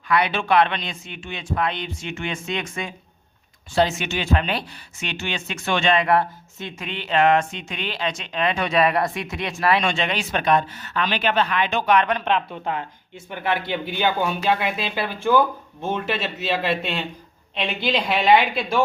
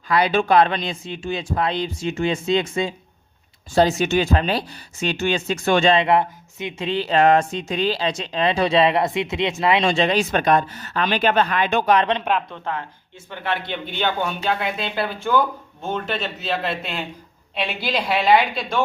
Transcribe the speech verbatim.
Hydrocarbon ये सी to H five, C to H six, sorry C to H five नहीं, सी to H six हो जाएगा, सी three C three H eight हो जाएगा, सी three H nine हो जाएगा। इस प्रकार हमें क्या है हाइड्रोकार्बन प्राप्त होता है। इस प्रकार की अभिक्रिया को हम क्या कहते हैं फिर बच्चों? वोल्टेज अभिक्रिया कहते हैं। एल्किल हैलाइड के दो